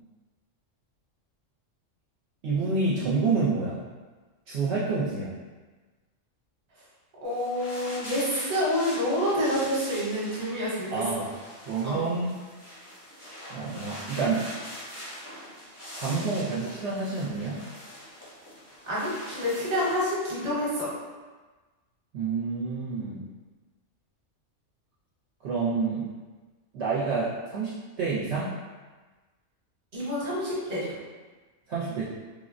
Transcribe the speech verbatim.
이분이 전공은 뭐야? 주 활동 분야. 어, yes or no로 대답할 수 있는 질문이었으면 좋겠어. 아, 그럼 어, 일단 방송에 계속 출연하시는 분이야? 아니, 근데 출연하시기도 했어. 음. 그럼 나이가 삼십 대 이상? 이분 삼십 대죠. 삼십 대.